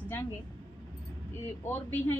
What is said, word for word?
जाएंगे और भी हैं